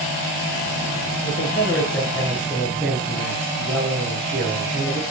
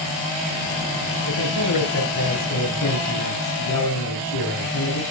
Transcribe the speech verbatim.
It can handle it at its uh, greatest mass, dwelling and appearing in the